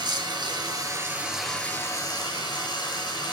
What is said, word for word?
(no speech)